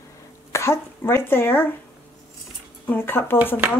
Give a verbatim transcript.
cut right there. I'm going to cut both of them.